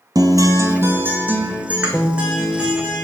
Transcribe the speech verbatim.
(no speech)